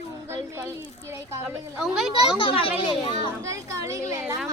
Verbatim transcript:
உங்கள் கவலைகள் எல்லாம்